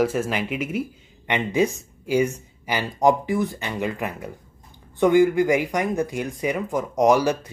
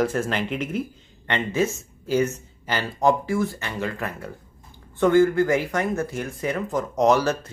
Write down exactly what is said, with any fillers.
says ninety degree, and this is an obtuse angle triangle. So we will be verifying the Thales theorem for all the three